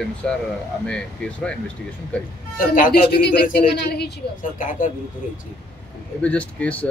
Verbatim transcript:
अनुसार आमे केसर इन्वेस्टिगेशन करी सर काका विरुद्ध सर काका विरुद्ध रही एबे जस्ट केस